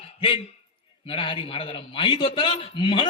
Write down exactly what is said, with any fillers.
हे नरहरी महाराजाला माहित होतं म्हणून